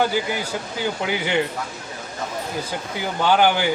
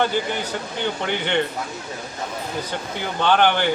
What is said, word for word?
જે કંઈ શક્તિઓ પડી છે એ શક્તિઓ બહાર આવે